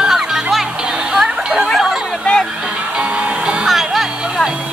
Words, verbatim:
ทำด้วยเฮ้ยมันไม่โดนมันเป็นถ่ายด้วยถ่าย